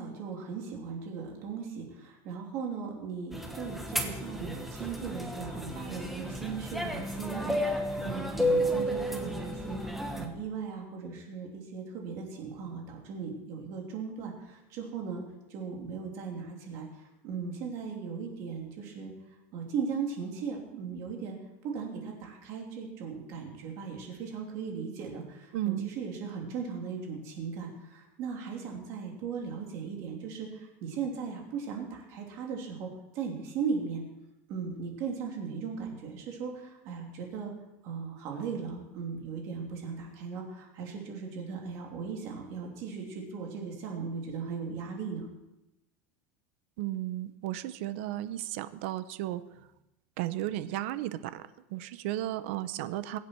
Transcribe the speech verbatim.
就很喜欢这个东西，然后呢，你这一次你新做的这样意外啊，或者是一些特别的情况啊，导致你有一个中断之后呢，就没有再拿起来。嗯，现在有一点就是呃近乡情怯，嗯，有一点不敢给它打开这种感觉吧，也是非常可以理解的。嗯，其实也是很正常的一种情感。那还想再多了解一点，就是你现在呀、不想打开它的时候，在你的心里面，嗯，你更像是哪一种感觉？是说，哎呀，觉得呃好累了，嗯，有一点不想打开呢，还是就是觉得，哎呀，我一想要继续去做这个项目，就觉得很有压力呢？嗯，我是觉得一想到就感觉有点压力的吧。我是觉得，呃，想到它